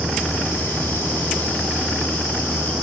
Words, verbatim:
(no speech)